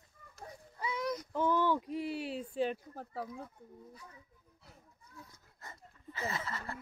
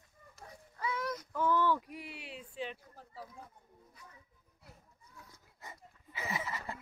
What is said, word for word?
Oh, que certo, matar muito.